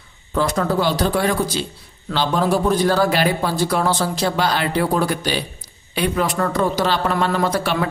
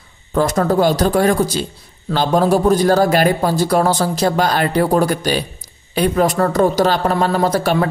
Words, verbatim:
प्रश्नटू आउ थे कही रखुच्छी नवरंगपुर जिलार गाड़ी पंजीकरण संख्या बा आरटीओ कोड केते। एही प्रश्नटर उत्तर आपण माने मते कमेंट